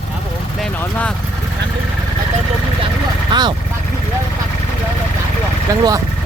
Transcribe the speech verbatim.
ครับผมแน่นอนมากคันนึงไปเติมลมอยู่ยางรั่วอ้าวตัดที่แล้วตัดที่แล้วยางรั่วยางรั่ว